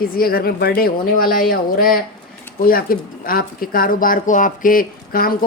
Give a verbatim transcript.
किसी के घर में बर्थडे होने वाला है या हो रहा है, कोई आपके आपके कारोबार को, आपके काम को